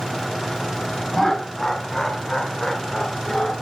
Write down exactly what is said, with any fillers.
(no speech)